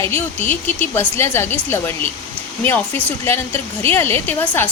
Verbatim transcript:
राहिली होती की ती बसल्या जागीच लवणली. मी ऑफिस सुटल्यानंतर घरी आले तेव्हा सासू